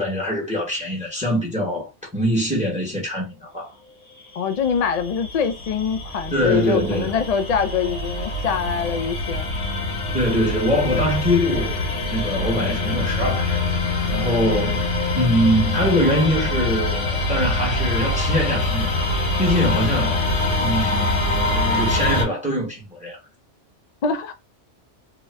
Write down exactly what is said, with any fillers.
感觉还是比较便宜的，相比较同一系列的一些产品的话。哦，就你买的不是最新款，所以就可能那时候价格已经下来了一些。对对对，我我当时第一部那个我买的是那个十二排，然后嗯，还有一个原因就是，当然还是要体验一下苹果，毕竟好像嗯有钱人对吧，都用苹果这样。